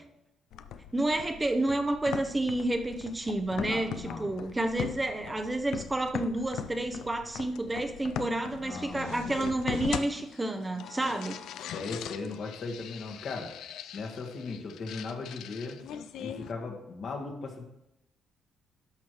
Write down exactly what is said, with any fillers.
Não é, não é uma coisa assim repetitiva, né? Não, tipo, não. que às vezes, é, às vezes eles colocam duas, três, quatro, cinco, dez temporadas, mas fica aquela novelinha mexicana, sabe? É isso, eu não gosto disso aí também não. Cara, nessa é o seguinte, eu terminava de ver Você. e ficava maluco pra